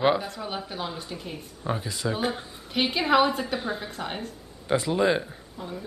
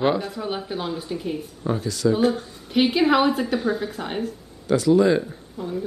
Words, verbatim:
What? That's why I left it long, just in case. Okay, sick. But look, taken how it's like the perfect size. That's lit. Oh,